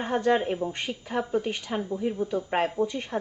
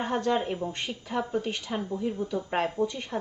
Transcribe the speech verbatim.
হাজার এবং শিক্ষা প্রতিষ্ঠান বহির্ভূত প্রায় পঁচিশ